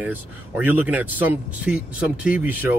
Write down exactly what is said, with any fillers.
is, or you're looking at some t some T V show